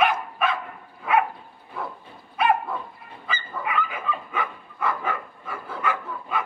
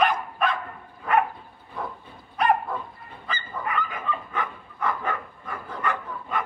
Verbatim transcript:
(no speech)